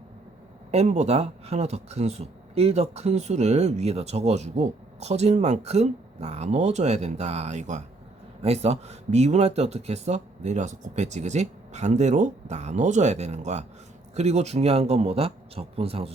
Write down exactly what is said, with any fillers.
n보다 하나 더 큰 수, 일 더 큰 수를 위에다 적어주고 커진 만큼 나눠줘야 된다 이거야. 알겠어? 미분할 때 어떻게 했어? 내려와서 곱했지, 그지? 반대로 나눠줘야 되는 거야. 그리고 중요한 건 뭐다? 적분상수